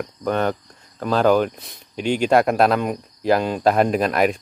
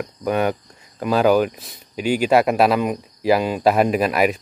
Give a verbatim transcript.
kemarau. Jadi kita akan tanam yang tahan dengan air